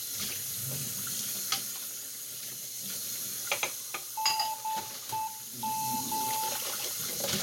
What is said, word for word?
(no speech)